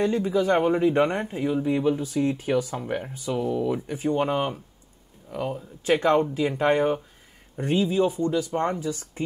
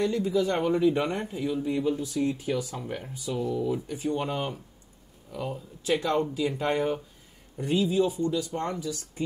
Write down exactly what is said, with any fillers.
Because I've already done it, you'll be able to see it here somewhere. So if you want to uh, check out the entire review of Udespan, just click